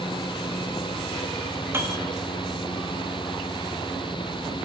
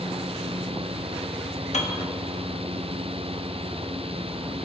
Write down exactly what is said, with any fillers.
(no speech)